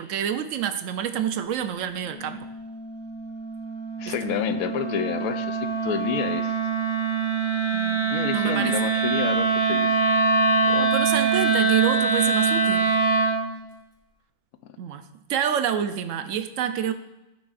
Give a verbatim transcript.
Porque de última, si me molesta mucho el ruido, me voy al medio del campo. Exactamente, aparte de rayos X todo el día es... Mira, no me parece. La mayoría de rayos X. No, pero no se dan cuenta que lo otro puede ser más útil. Bueno, te hago la última, y esta creo